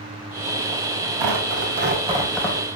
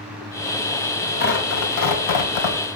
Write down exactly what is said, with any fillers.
(no speech)